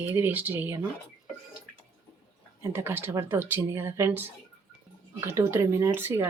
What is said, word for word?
ఏది వేస్ట్ చేయను. ఎంత కష్టపడితే వచ్చింది కదా ఫ్రెండ్స్. ఒక టూ త్రీ మినిట్స్ ఇక